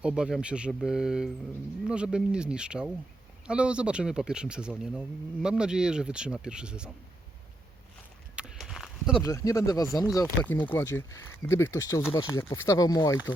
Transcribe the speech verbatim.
Obawiam się, żeby, no, żeby mnie nie zniszczał, ale zobaczymy po pierwszym sezonie. No, mam nadzieję, że wytrzyma pierwszy sezon. No dobrze, nie będę Was zanudzał w takim układzie. Gdyby ktoś chciał zobaczyć, jak powstawał Moai, to